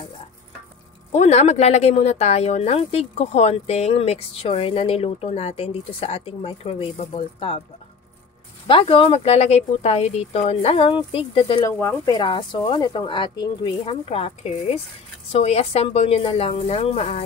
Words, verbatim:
Una, maglalagay muna tayo ng tig-konting mixture na niluto natin dito sa ating microwavable tub. Bago, maglalagay po tayo dito ng tig-dalawang peraso nitong ating graham crackers. So, i-assemble nyo na lang ng maayos.